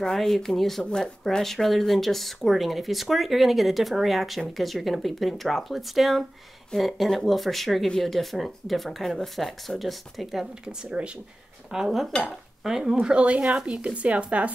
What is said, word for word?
dry, you can use a wet brush rather than just squirting it. If you squirt it, you're going to get a different reaction because you're going to be putting droplets down, and, and it will for sure give you a different, different kind of effect. So just take that into consideration. I love that. I'm really happy. You can see how fast